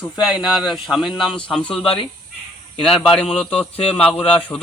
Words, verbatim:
সুফিয়া, এনার স্বামীর নাম শামসুল বাড়ি। এনার বাড়ি মূলত হচ্ছে মাগুরা